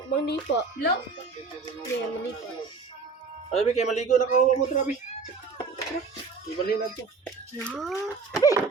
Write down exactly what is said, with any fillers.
Mangni po. Hello? Hindi, mangni po. Alam mo, kayo maligo na kawawa mo, Trabi. Ibalhin na ito. Yeah. Abi,